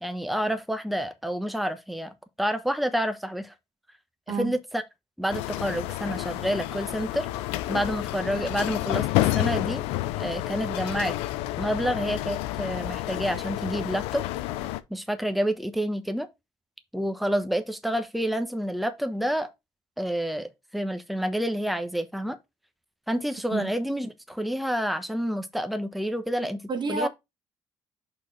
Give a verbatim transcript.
يعني أعرف واحدة أو مش أعرف هي كنت أعرف واحدة تعرف صاحبتها، آه. فضلت سَنة بعد التخرُّج، سَنة شغّالة call center بعد ما اتخرّج بعد ما خلّصت السَنة دي آآ كانت جمّعت مبلغ هي كانت محتاجاه عشان تجيب لابتوب، مش فاكرة جابت إيه تاني كده، وخلاص بقِت تشتغل freelance من اللابتوب ده آآ في م في المجال اللي هي عايزاه فاهمة؟ فأنتِ إمم. الشغلانات دي مش بتدخليها عشان مستقبل وcareer وكده، لأ أنتِ بتدخليها